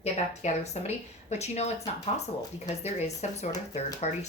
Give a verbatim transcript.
get back together with somebody, but you know it's not possible because there is some sort of third party